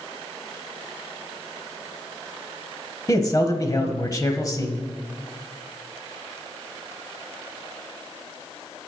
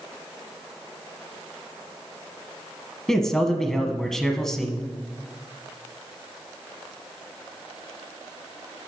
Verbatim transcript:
It seldom beheld a more cheerful scene.